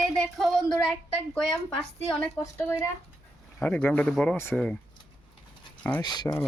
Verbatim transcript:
এই দেখো বন্ধুরা একটা গোয়াম পাচ্ছি অনেক কষ্ট কইরা। আরে গোয়ামটা তো বড় আছে। আচ্ছা